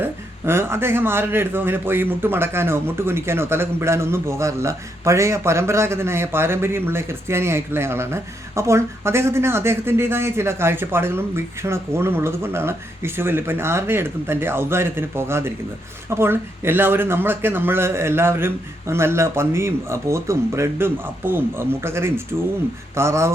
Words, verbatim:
അദ്ദേഹം ആരുടെ അടുത്തും അങ്ങനെ പോയി മുട്ടുമടക്കാനോ മുട്ടുകുനിക്കാനോ തല കുമ്പിടാനോ ഒന്നും പോകാറില്ല. പഴയ പരമ്പരാഗതനായ പാരമ്പര്യമുള്ള ക്രിസ്ത്യാനിയായിട്ടുള്ള ആളാണ്. അപ്പോൾ അദ്ദേഹത്തിന് അദ്ദേഹത്തിൻ്റേതായ ചില കാഴ്ചപ്പാടുകളും വീക്ഷണകോണും ഉള്ളത് കൊണ്ടാണ് ഈശോ വല്യപ്പൻ ആരുടെ അടുത്തും തൻ്റെ ഔദാര്യത്തിന് പോകാതിരിക്കുന്നത്. അപ്പോൾ എല്ലാവരും നമ്മളൊക്കെ നമ്മൾ എല്ലാവരും നല്ല പന്നിയും പോത്തും ബ്രെഡും അപ്പവും മുട്ടക്കറിയും സ്റ്റൂവും താറാവും